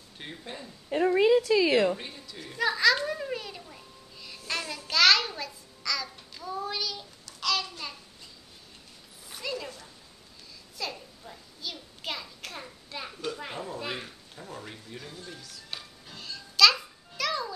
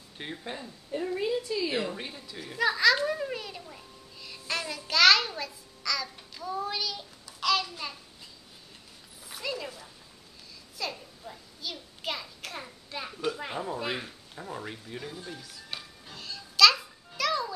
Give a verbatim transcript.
to your pen. It'll read it to you. It'll read it to you. No, I'm going to read it. And the guy was a bully and a Cinderella. Cinderella, you got to come back. Look, right I'm going to read, I'm going to read Beauty and the Beast.